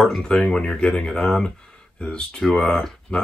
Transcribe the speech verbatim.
important thing when you're getting it on is to uh, not